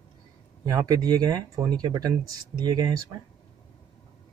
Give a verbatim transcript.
यहाँ पे दिए गए हैं फ़ोनी के बटन दिए गए हैं इसमें।